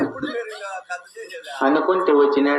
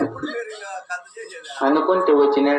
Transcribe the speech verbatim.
అనుకుంటే వచ్చిన